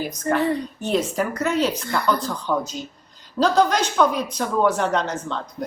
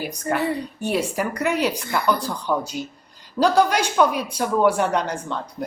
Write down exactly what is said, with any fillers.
Krajewska. Jestem Krajewska. O co chodzi? No to weź powiedz, co było zadane z matmy.